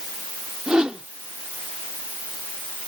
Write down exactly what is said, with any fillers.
(no speech)